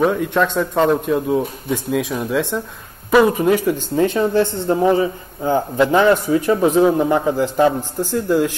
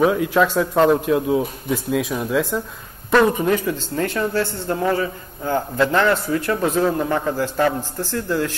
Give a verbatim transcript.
и чак след това да отида до destination адреса. Първото нещо е destination адреса, за да може а, веднага свича, базиран на MAC адрес таблицата си, да реши